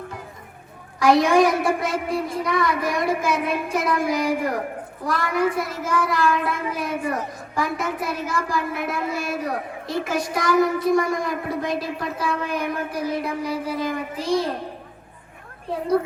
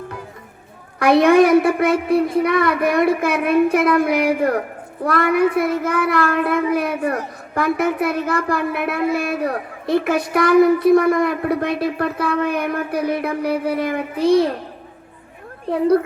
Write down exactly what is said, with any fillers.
అయ్యో, ఎంత ప్రయత్నించినా ఆ దేవుడు కరుణించడం లేదు. వానలు సరిగా రావడం లేదు, పంటలు సరిగా పండడం లేదు. ఈ కష్టాల నుంచి మనం ఎప్పుడు బయటకు పడతామో ఏమో తెలియడం లేదు రేవతి. ఎందుకు